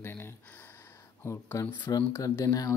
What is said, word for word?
देना है और कन्फर्म कर देना है।